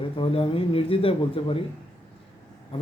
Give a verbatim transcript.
তাহলে আমি নির্দ্বিধায় বলতে পারি